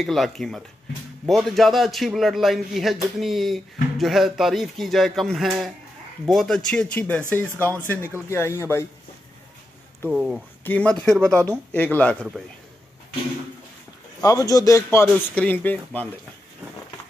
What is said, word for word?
एक लाख कीमत है। बहुत ज़्यादा अच्छी ब्लड लाइन की है, जितनी जो है तारीफ़ की जाए कम है। बहुत अच्छी अच्छी भैंसें इस गांव से निकल के आई हैं भाई। तो कीमत फिर बता दूं, एक लाख रुपए। अब जो देख पा रहे हो स्क्रीन पे बांधे